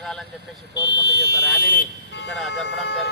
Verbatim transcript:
చెప్పేసి కోరుకుంటూ ఈ యొక్క ర్యాలీని ఇక్కడ జరపడం జరిగింది.